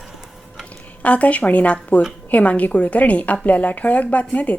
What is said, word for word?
आकाशवाणी नागपूर. हेमांगी कुलकर्णी आपल्याला ठळक बातम्या देत